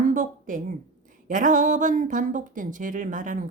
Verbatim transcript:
반복된, 여러 번 반복된 죄를 말하는